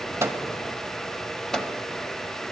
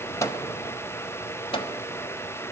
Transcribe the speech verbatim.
(no speech)